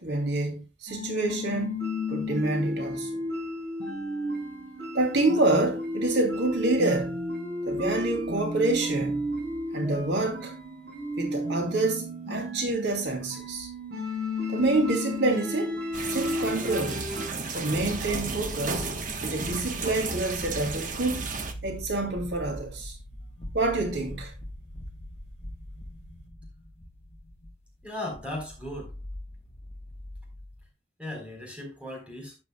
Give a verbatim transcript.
when a situation could demand it also. The teamwork, it is a good leader. The value cooperation and the work with the others achieve the success. The main discipline is a self-control. The maintain focus with a discipline will set up a good example for others. What do you think? Yeah, that's good. Yeah, leadership qualities